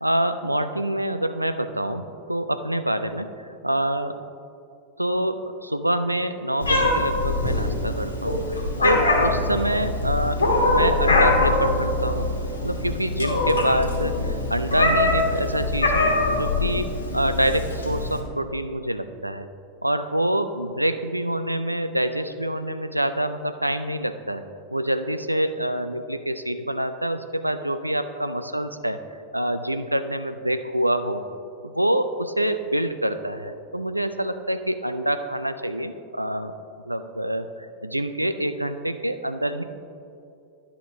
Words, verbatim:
अ, morning में अगर मैं बताऊँ तो अपने बारे में अ, तो सुबह में नौ बजे मैं थोड़ा पहले उठता था, तो उस समय अ, मैं अंडा ज़रूर खाता हूँ क्योंकि उसके बाद अंडा ही एक ऐसा चीज़ है जो कि अ, डायरेक्ट सोर्स ऑफ प्रोटीन मुझे लगता है और वो ब्रेक भी होने में, डाइजेस्ट भी होने में ज़्यादा आपका टाइम नहीं लगता है। वो जल्दी से अ, न्यूक्लिक एसिड बनाता है, उसके बाद जो भी आपका मसल्स है अ, जिम करने में ब्रेक हुआ हो, वो उसे बिल्ड करता है। तो मुझे ऐसा लगता है कि अंडा खाना चाहिए अ, मतलब अ, जिम के एक घंटे के अंदर ही